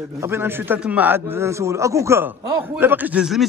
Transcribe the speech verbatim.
ابينا نمشيو حتى تما عاد نسولو اكوكا لا باقيش تهز الميس